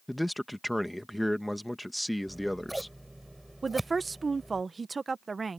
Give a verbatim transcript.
The district attorney appeared as much at sea as the others. With the first spoonful, he took up the ring.